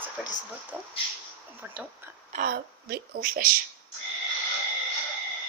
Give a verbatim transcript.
Você aperta esse botão, o botão abre ou fecha.